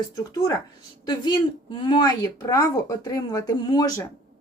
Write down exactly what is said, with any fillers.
структура, то він має право отримувати, може